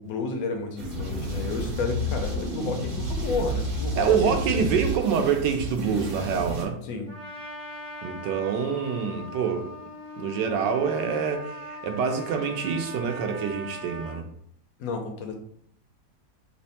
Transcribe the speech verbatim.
O blues ele era muito diferente, né? Eu espero que, cara, o rock acabou, né? É, o rock ele veio como uma vertente do blues, na real, né? Sim. Então, pô, no geral é, é basicamente isso, né, cara, que a gente tem, mano. Não, completamente.